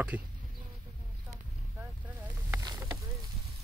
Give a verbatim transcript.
Okay.